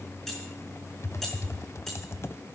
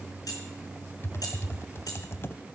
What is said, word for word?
(no speech)